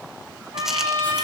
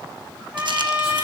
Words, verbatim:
(no speech)